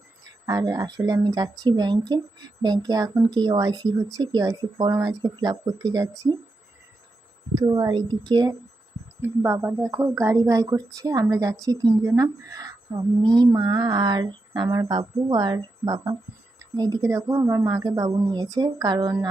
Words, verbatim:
আর আসলে আমি যাচ্ছি ব্যাংকে ব্যাংকে এখন কেওয়াইসি হচ্ছে, কেওয়াইসি ফর্ম আজকে ফিল আপ করতে যাচ্ছি। তো আর এদিকে বাবা দেখো গাড়ি বাই করছে, আমরা যাচ্ছি তিনজনা, আমি মা আর আমার বাবু আর বাবা। এইদিকে দেখো আমার মাকে বাবু নিয়েছে, কারণ